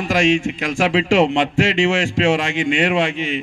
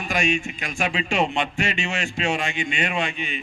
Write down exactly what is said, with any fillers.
ಈ ಕೆಲಸ ಬಿಟ್ಟು ಮತ್ತೆ ಡಿವೈಎಸ್ಪಿ ಅವರಾಗಿ ನೇರವಾಗಿ